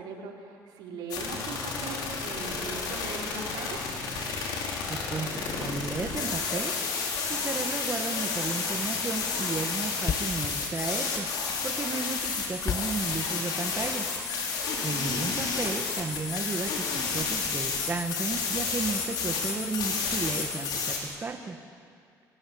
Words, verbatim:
cerebro, si lees cuando lees en papel, tu cerebro guarda mejor la información y es más fácil no distraerte, porque no hay notificaciones ni luces de pantalla. El libro en papel también ayuda a que tus ojos descansen, ya que no te cueste dormir si lees antes de acostarte.